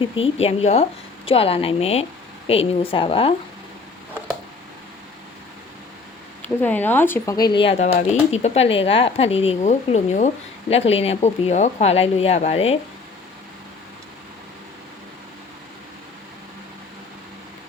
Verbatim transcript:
ဖြည်းဖြည်းပြန်ပြီးတော့ကြွလာနိုင်မယ်ကိတ်မျိုးစားပါဆိုရင်တော့ချီဖွန်ကိတ်လေးရောက်သွားပါပြီဒီပတ်ပတ်လေးကအဖက်လေးတွေကိုခုလိုမျိုးလက်ကလေးနဲ့ပုတ်ပြီးတော့ခွာလိုက်လို့ရပါတယ်